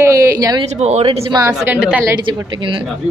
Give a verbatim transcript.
ഞാൻ വിചാരിച്ചു ബോറടിച്ച് മാസ്ക് കണ്ട് തല്ലടിച്ച് പൊട്ടിക്കുന്നു.